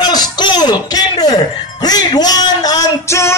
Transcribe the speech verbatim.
School, kinder, grade one and two